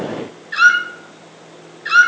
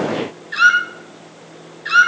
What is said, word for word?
(no speech)